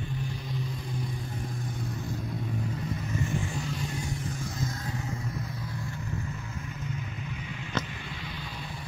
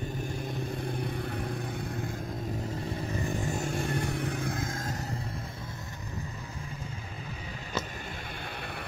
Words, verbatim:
(no speech)